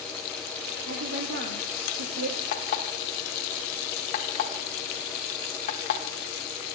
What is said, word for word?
Masih basah sedikit.